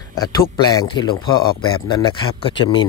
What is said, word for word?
ทุกแปลงที่หลวงพ่อออกแบบนั้นนะครับก็จะมี